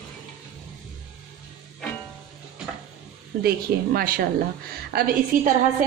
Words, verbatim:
देखिए माशाल्लाह। अब इसी तरह से